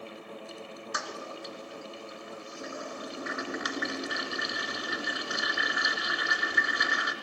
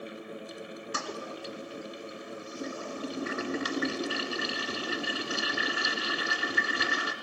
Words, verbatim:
(no speech)